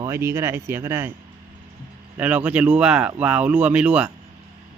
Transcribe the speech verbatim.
ไอดีก็ได้ไอเสียก็ได้แล้วเราก็จะรู้ว่าวาล์วรั่วไม่รั่ว